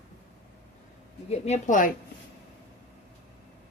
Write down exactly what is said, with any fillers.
You get me a plate.